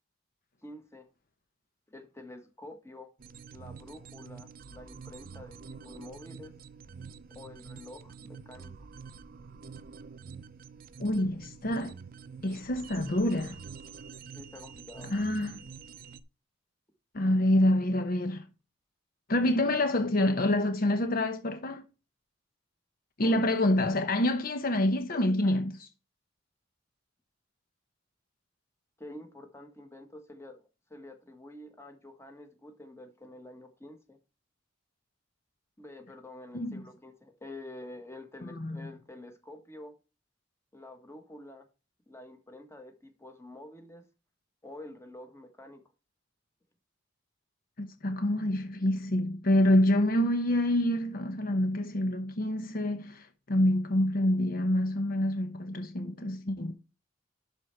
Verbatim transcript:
quince. El telescopio, la brújula, la imprenta de tipos móviles o el reloj mecánico. Uy, esta, esta está dura. Sí, está complicado. Ah, a ver, a ver, a ver. Repíteme las opciones, o las opciones otra vez, por favor. Y la pregunta, o sea, año quince me dijiste o mil quinientos. ¿Qué importante invento se le, se le atribuye a Johannes Gutenberg en el año quince? Eh, perdón, en el siglo quince. Eh, el, tele, el telescopio, la brújula, la imprenta de tipos móviles o el reloj mecánico. Está como difícil, pero yo me voy a ir, estamos hablando que siglo quince también comprendía más o menos mil cuatrocientos cinco.